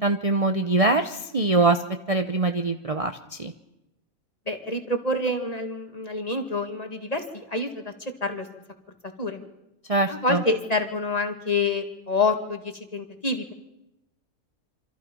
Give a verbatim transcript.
tanto in modi diversi o aspettare prima di riprovarci? Beh, riproporre un al un alimento in modi diversi aiuta ad accettarlo senza forzature. A Certo. volte servono anche otto, dieci tentativi